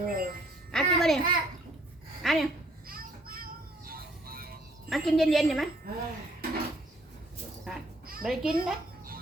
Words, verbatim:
อ่ะกินมาเนี่ยอ่ะเนี่ยมากินเย็นๆเดี๋ยวมั้ยไปกินนะ